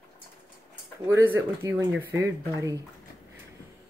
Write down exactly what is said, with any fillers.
What is it with you and your food, buddy?